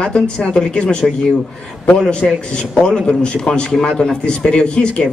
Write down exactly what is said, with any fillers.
της Ανατολικής Μεσογείου, πόλος έλξης όλων των μουσικών σχημάτων αυτής της περιοχής και